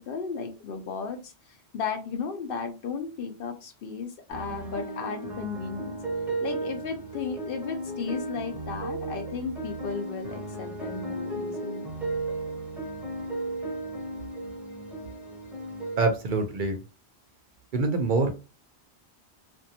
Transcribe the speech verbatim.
vehicle like robots that you know that don't take up space uh, but add convenience. Like if it th- if it stays like that, I think people will accept them more easily. Absolutely. You know, the more